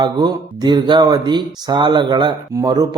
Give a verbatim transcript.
ಹಾಗೂ ದೀರ್ಘಾವಧಿ ಸಾಲಗಳ ಮರುಪಾವತಿ